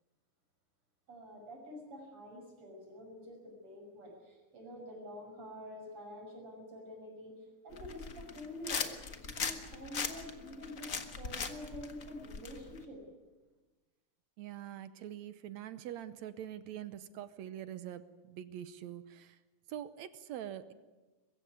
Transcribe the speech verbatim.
Uh, that is the high stress, you know, which is the big one. You know, the long hours, financial uncertainty, and the risk of failure, which can sometimes even hit stronger than the relationship. Yeah, actually, financial uncertainty and risk of failure is a big issue. So it's uh,